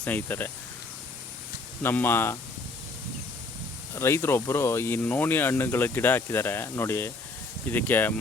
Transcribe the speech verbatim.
ಸ್ನೇಹಿತರೆ, ನಮ್ಮ ರೈತರೊಬ್ಬರು ಈ ನೋಣಿ ಹಣ್ಣುಗಳ ಗಿಡ ಹಾಕಿದ್ದಾರೆ ನೋಡಿ. ಇದಕ್ಕೆ